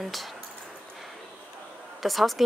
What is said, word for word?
Und das Haus ging